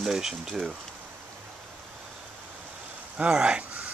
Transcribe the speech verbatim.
Nation too. All right.